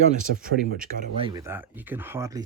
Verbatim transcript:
To be honest, I've pretty much got away with that. You can hardly